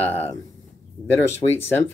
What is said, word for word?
Uh, Bittersweet Symphony.